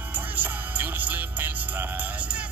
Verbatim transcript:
You just slip and slide.